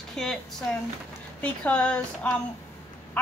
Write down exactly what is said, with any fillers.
kits, and because um